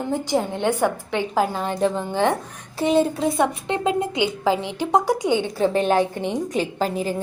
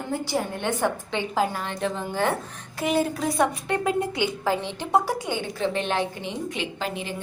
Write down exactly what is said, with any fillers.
நம்ம சேனலை சப்ஸ்கிரைப் பண்ணாதவங்க கீழே இருக்கிற சப்ஸ்கிரைப் பட்டனை கிளிக் பண்ணிவிட்டு பக்கத்தில் இருக்கிற பெல் ஐக்கனையும் கிளிக் பண்ணிடுங்க.